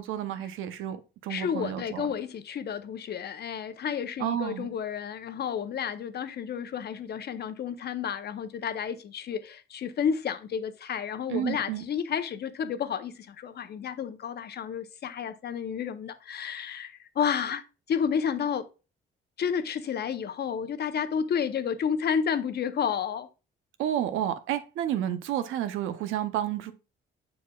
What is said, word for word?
做的吗？还是也是中国是我，对，跟朋友做的？我一起去的同学，哎，他也是一个中哦。国人。然后我们俩就当时就是说还是比较擅长中餐吧，然后就大家一起去去分享这个菜。然后我们俩其嗯嗯。实一开始就特别不好意思，想说：“哇，人家都很高大上，就是虾呀、三文鱼什么的。”哇，结果没想到真的吃起来以后，就大家都对这个中餐赞不绝口。哦哦，哎，那你们做菜的时候有互相帮助